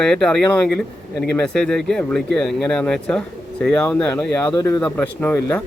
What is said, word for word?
Rate അറിയണമെങ്കിൽ എനിക്ക് message അയക്കുക, വിളിക്കുക, എങ്ങനെയാണെന്ന് വെച്ചാൽ ചെയ്യാവുന്നതാണ്. യാതൊരുവിധ പ്രശ്നവും ഇല്ല.